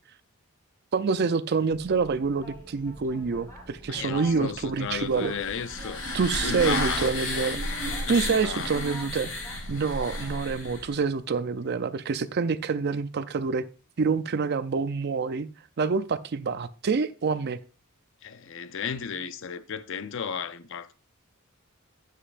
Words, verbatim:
Quando sei sotto la mia tutela fai quello che ti dico io, perché Ma io sono non io il sto tuo sotto la tua principale. tutela, io sto Tu sei sotto la mia calmo. tutela. Tu sei sotto la mia tutela. No, no, Remo, tu sei sotto la mia tutela, perché se prendi e cadi dall'impalcatura e ti rompi una gamba o muori, la colpa a chi va? A te o a me? Eh, Evidentemente devi stare più attento all'impatto.